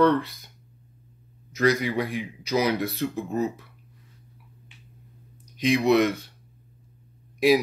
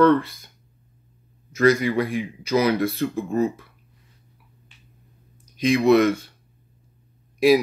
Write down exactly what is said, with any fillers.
First, Drizzy, when he joined the supergroup, he was